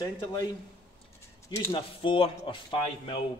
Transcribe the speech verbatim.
centre line. Using a four or five mil